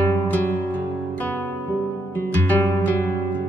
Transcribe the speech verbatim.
(no speech)